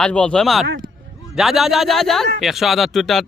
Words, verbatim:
আজ বলছো মাঠ যা যা যা যা যা একশো আটাত্তরটা